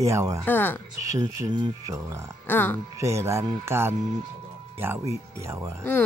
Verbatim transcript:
药啊，嗯，失身手啊，嗯，最难干摇一摇啊，嗯。